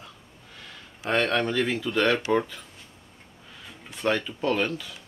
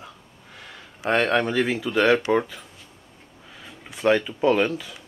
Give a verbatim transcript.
I, I'm leaving to the airport to fly to Poland.